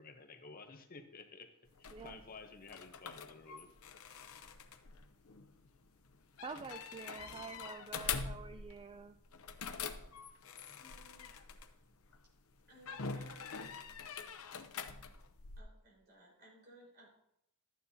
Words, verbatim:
I think it was. Yeah. Time flies when you're having fun, literally. Helga is here. Hi Helga, how are you? Oh, and uh, I'm good. Uh,